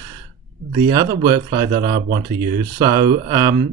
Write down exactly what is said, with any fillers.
The other workflow that I want to use, so um,